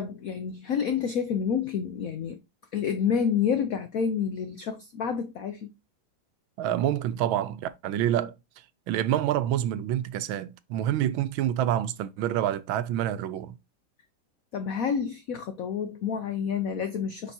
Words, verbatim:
يعني هل أنت شايف إن ممكن يعني الإدمان يرجع تاني للشخص بعد التعافي؟ آه، ممكن طبعا، يعني ليه لا؟ الادمان مرض مزمن وله انتكاسات، ومهم يكون فيه متابعه مستمره بعد التعافي لمنع الرجوع. طب هل في خطوات معينة لازم الشخص